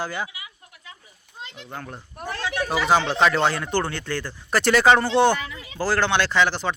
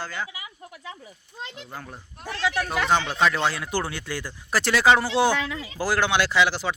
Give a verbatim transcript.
जांभळं जांभळं काढवा ह्याने तोडून घेतले इथं. कच्ची लय काढू नको भाऊ, इकडं मला खायला कसं वाटतं